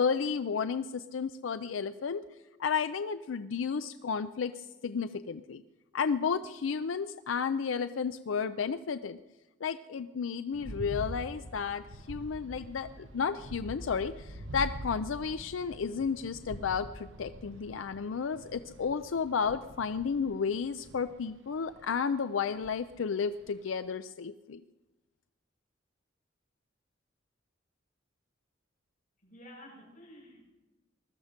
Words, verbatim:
early warning systems for the elephant, and I think it reduced conflicts significantly. And both humans and the elephants were benefited. Like it made me realize that human, like that, not human, sorry, that conservation isn't just about protecting the animals, it's also about finding ways for people and the wildlife to live together safely. Yeah.